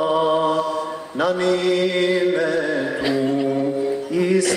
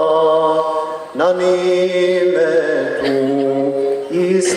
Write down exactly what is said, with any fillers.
na nime tu